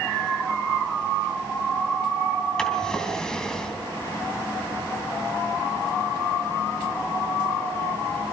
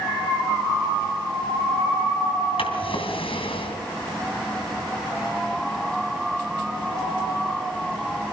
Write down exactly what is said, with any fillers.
(no speech)